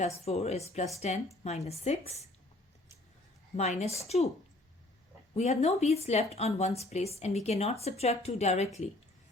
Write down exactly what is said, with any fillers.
plus four is plus ten minus six minus two. We have no beads left on ones place and we cannot subtract two directly.